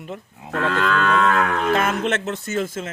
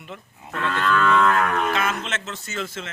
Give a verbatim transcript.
সুন্দর, কানগুলো একবার সিএল ছিল।